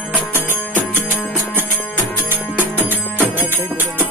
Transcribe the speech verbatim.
(no speech)